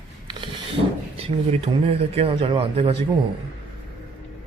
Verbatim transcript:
친구들이 동묘에서 깨어난 지 얼마 안 돼가지고